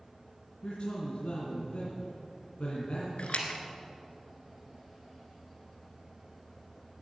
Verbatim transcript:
Your tongue is louder than ever, but in battle.